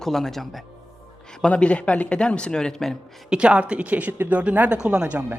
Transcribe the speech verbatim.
kullanacağım ben? Bana bir rehberlik eder misin öğretmenim? iki artı iki eşittir dördü nerede kullanacağım ben?